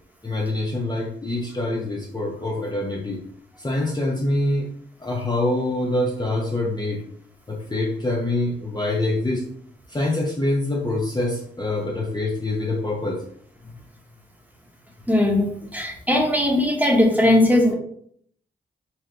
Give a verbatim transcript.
Imagination like each star is whisper of eternity. Science tells me uh, how the stars were made, but fate tells me why they exist. Science explains the process, uh, but the faith gives me the purpose. Hmm. And maybe the difference is